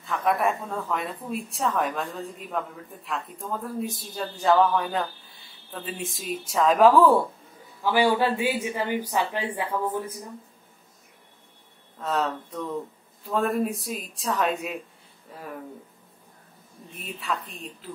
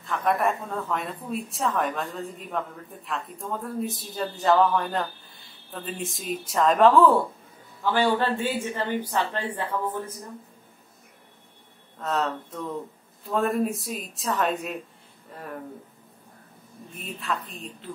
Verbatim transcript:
থাকাটা এখন আর হয় না। খুব ইচ্ছা হয় মাঝে মাঝে গিয়ে বাপের বাড়িতে থাকি। তোমাদেরও নিশ্চয়ই যাদের যাওয়া হয় না তাদের নিশ্চয়ই ইচ্ছা হয়। বাবু আমায় ওটা দে যেটা আমি সারপ্রাইজ দেখাবো বলেছিলাম। তো তোমাদের নিশ্চয়ই ইচ্ছা হয় যে গিয়ে থাকি একটু।